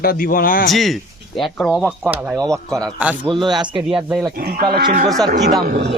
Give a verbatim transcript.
দিব না জি এক করে অবাক করা ভাই অবাক করা বললো আজকে রিয়াদ ভাই কি কালেকশন করছে আর কি দাম বললো